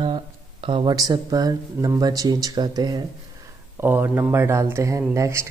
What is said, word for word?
WhatsApp पर number change करते हैं और नंबर डालते हैं नेक्स्ट